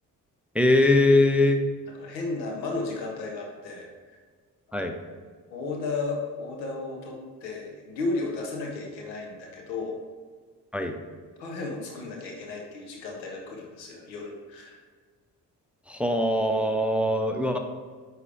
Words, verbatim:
ええ。なんか変な魔の時間帯があって、はい。オーダー、オーダーを取って料理を出さなきゃいけないんだけど、はい。パフェも作んなきゃいけないっていう時間帯が来るんですよ、夜。はあ、うわ。